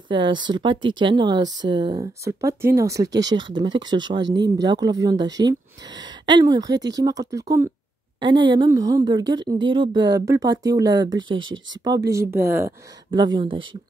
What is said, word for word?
الباتي كان نغس الباتي نغس الكاشي خدمه تاكل شو عجني نبدا كل فيون داشي. المهم خياتي كيما قلت لكم انايا ميم همبرجر نديرو بالباتي ولا بالكاشي سي با اوبليجي بلا فيون داشي.